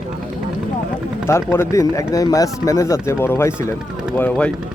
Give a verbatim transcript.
তারপরের দিন একদিন আমি ম্যাচ ম্যানেজার যে বড় ভাই ছিলেন, বড় ভাই